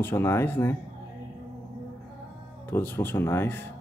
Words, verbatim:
funcionais, né? Todos funcionais.